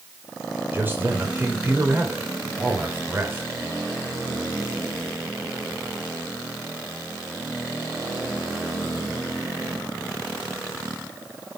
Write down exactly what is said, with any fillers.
Just then up came Peter Rabbit, all out of breath.